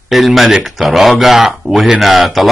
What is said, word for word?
الملك تراجع، وهنا